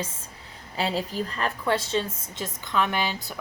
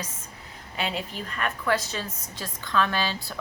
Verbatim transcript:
And if you have questions, just comment